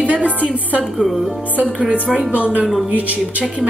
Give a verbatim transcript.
If you've ever seen Sadhguru, Sadhguru is very well known on YouTube. Check him